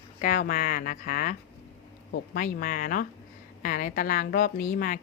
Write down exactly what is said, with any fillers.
เก้ามานะคะหกไม่มาเนาะอ่าในตารางรอบนี้มา